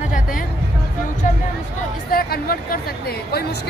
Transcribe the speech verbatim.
जाते हैं फ्यूचर में हम इसको इस तरह कन्वर्ट कर सकते हैं, कोई मुश्किल